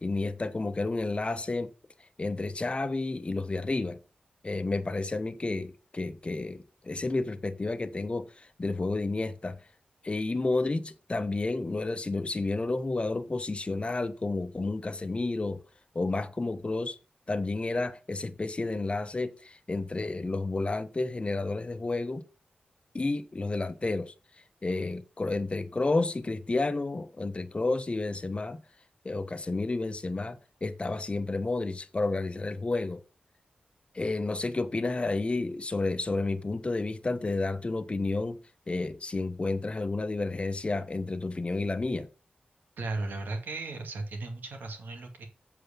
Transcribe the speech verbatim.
Iniesta como que era un enlace entre Xavi y los de arriba. Eh, me parece a mí que, que, que esa es mi perspectiva que tengo del juego de Iniesta. E- y Modric también, no era, si, no- si bien no era un jugador posicional como, como un Casemiro o más como Kroos, también era esa especie de enlace entre los volantes generadores de juego y los delanteros. Eh, cro- entre Kroos y Cristiano, entre Kroos y Benzema, eh, o Casemiro y Benzema, estaba siempre Modric para organizar el juego. Eh, no sé qué opinas ahí sobre, sobre mi punto de vista antes de darte una opinión, eh, si encuentras alguna divergencia entre tu opinión y la mía. Claro, la verdad que, o sea, tienes mucha razón en lo que